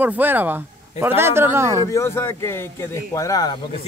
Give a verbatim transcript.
por fuera va. Por Estaba dentro más no. nerviosa que, que descuadrada, porque